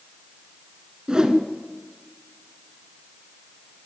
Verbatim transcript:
(no speech)